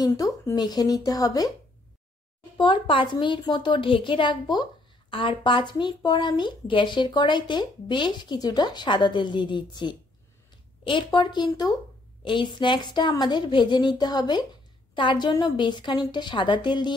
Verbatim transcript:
কিন্তু মেখে নিতে হবে। এরপর পাঁচ মিনিট মতো ঢেকে রাখবো। আর পাঁচ মিনিট পর আমি গ্যাসের কড়াইতে বেশ কিছুটা সাদা তেল দিয়ে দিচ্ছি। এরপর কিন্তু এই স্ন্যাক্সটা আমাদের ভেজে নিতে হবে। তার জন্য বেশ খানিকটা সাদা তেল দিয়ে